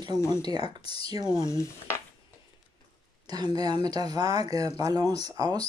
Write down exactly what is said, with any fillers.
und die Aktion. Da haben wir ja mit der Waage Balance aus